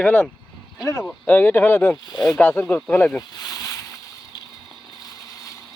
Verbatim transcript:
ফেলান ফেলে দেবো, এটা ফেলে দেন, গাছের গোড়া ফেলাই দেন।